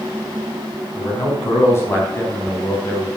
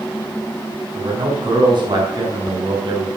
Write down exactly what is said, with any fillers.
There were no girls like him in the world. There were